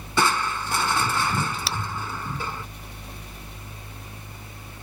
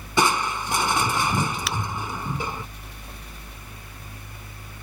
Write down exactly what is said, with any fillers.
(no speech)